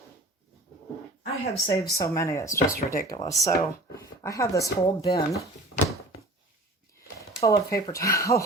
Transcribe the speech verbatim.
I have saved so many, it's just ridiculous. So I have this whole bin full of paper towels.